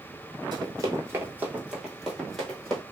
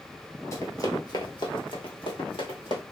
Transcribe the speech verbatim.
(no speech)